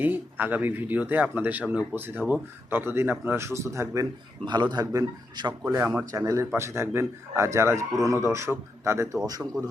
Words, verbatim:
এই আগামী ভিডিওতে আপনাদের সামনে উপস্থিত হব। ততদিন আপনারা সুস্থ থাকবেন, ভালো থাকবেন, সকলে আমার চ্যানেলের পাশে থাকবেন। আর যারা পুরনো দর্শক তাদের তো অসংখ্য